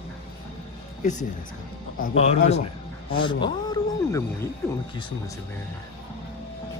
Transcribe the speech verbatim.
S じゃないですか。あ、R ですね。アールワン でもいいような気するんですよね。